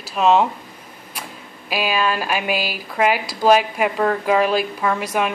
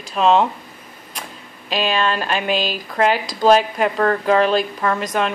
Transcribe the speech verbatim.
tall. And I made cracked black pepper, garlic, Parmesan